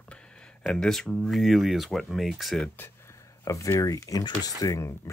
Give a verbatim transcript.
And this really is what makes it a very interesting